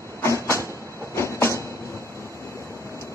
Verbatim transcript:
(no speech)